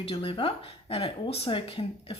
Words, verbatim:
deliver, and it also can